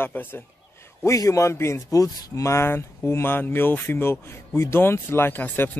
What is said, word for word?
that person. We human beings, both man, woman, male, female, we don't like accepting